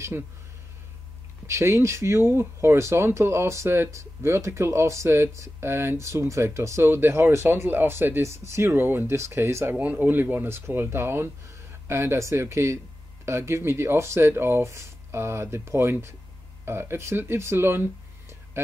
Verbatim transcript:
change view, horizontal offset, vertical offset, and zoom factor. So the horizontal offset is zero in this case. I want only want to scroll down, and I say, okay, uh, give me the offset of uh, the point uh, epsilon,